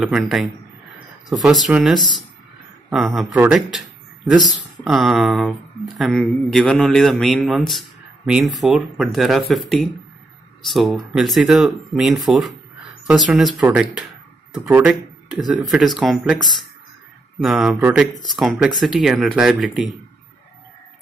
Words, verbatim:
development time. So first one is uh, product. This uh, I'm given only the main ones, main four, but there are fifteen. So we'll see the main four. First one is product. The product is, if it is complex, the product's complexity and reliability.